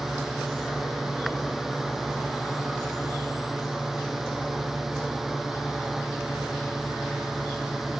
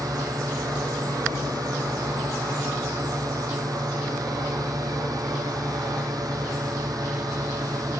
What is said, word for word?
(no speech)